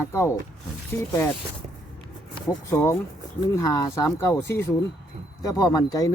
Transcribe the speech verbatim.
เก้าสี่แปดหกสองหนึ่งห้าสามเก้าสี่ศูนย์แต่พ่อมั่นใจ